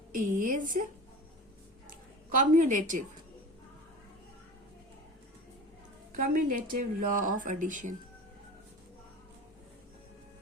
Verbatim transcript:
is cumulative. Cumulative law of addition.